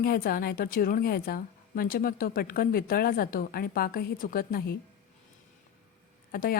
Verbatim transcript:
घ्यायचा नाहीतर चिरून घ्यायचा, म्हणजे मग तो पटकन वितळला जातो आणि पाकही चुकत नाही. आता या